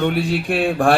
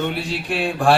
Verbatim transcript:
जी के भाई